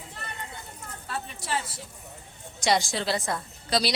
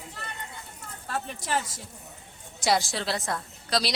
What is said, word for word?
पापलेट चारशे चारशे रुपयाला सहा. कमी